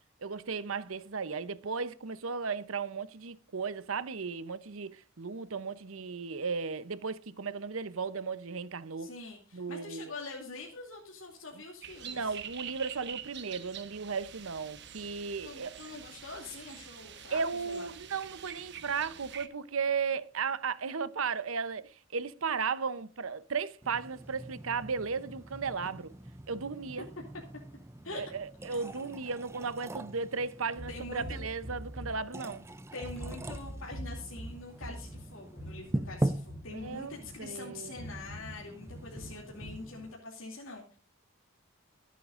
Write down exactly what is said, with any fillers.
Eu gostei mais desses aí. Aí depois começou a entrar um monte de coisa, sabe? Um monte de luta, um monte de. é, Depois que, como é que é o nome dele? Voldemort reencarnou Sim. Mas tu chegou no. a ler os livros ou tu só, só viu os Não, filmes? o livro eu só li o primeiro, eu não li o resto, não. Tu, Que. tu não gostou assim? Achou Eu fraco, sei lá? não, não foi nem fraco, foi porque a, a- ela parou, ela, eles paravam pra- três páginas para explicar a beleza de um candelabro. Eu dormia. É, é, Eu dormia, eu não, não aguento de- três páginas Tem sobre a muito, beleza do candelabro, não. tem muito página assim no Cálice de Fogo, no livro do Cálice de Fogo. Tem muita Meu descrição de Deus. cenário, muita coisa assim. Eu também não tinha muita paciência, não.